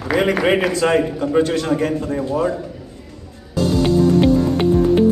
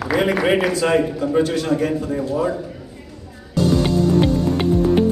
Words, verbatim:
Really great insight. Congratulations again for the award.